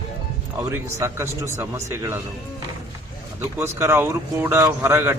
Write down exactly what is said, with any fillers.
ಅವರಿಗೆ ಸಾಕಷ್ಟು ಸಮಸ್ಯೆಗಳದಾವು. ಅದಕ್ಕೋಸ್ಕರ ಅವರು ಕೂಡ ಹೊರಗೆ